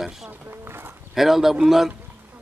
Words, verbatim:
Herhalde bunlar